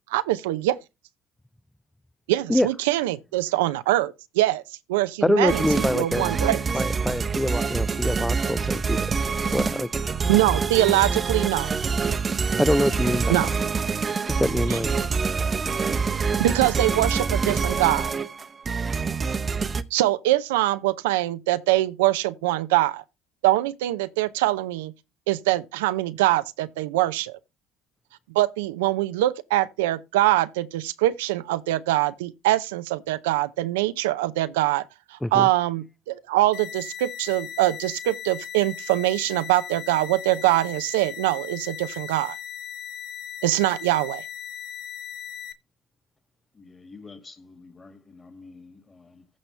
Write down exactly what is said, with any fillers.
Obviously, yes. Yes, yeah. We can exist on the earth. Yes, we're humanity. I don't know what you mean by like a, by, by a theological, theological sense either. What, like, no, theologically, no. I don't know what you mean by no. that. Does that mean like... Because they worship a different God. So Islam will claim that they worship one God. The only thing that they're telling me is that how many gods that they worship. But the when we look at their God, the description of their God, the essence of their God, the nature of their God, mm-hmm. um, all the descriptive uh, descriptive information about their God, what their God has said, no, it's a different God. It's not Yahweh. Yeah, you absolutely right. And I mean, um,